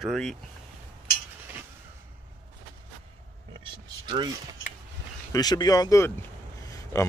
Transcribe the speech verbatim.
straight. Nice and straight. So it should be all good. Um,